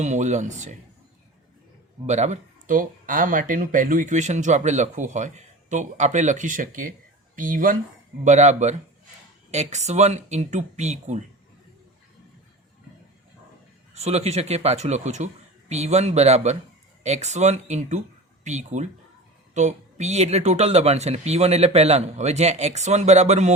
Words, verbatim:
Moles છે, બરાબર. તો આ માટેનું પહેલું ઇક્વેશન જો આપણે લખવું હોય તો આપણે લખી શકીએ પી વન બરાબર એક્સ વન ઇન્ટુ પી કુલ. શું લખી શકીએ? પાછું લખું છું, પી વન બરાબર એક્સ વન ઇન્ટુ પી કુલ. તો પી એટલે ટોટલ દબાણ છે ને પી વન એટલે પહેલાંનું. હવે જ્યાં એક્સ વન બરાબર